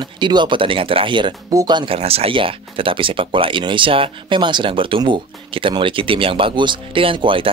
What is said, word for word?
di dua pertandingan terakhir bukan karena saya, tetapi sepak bola Indonesia memang sedang bertumbuh. Kita memiliki tim yang bagus dengan kualitas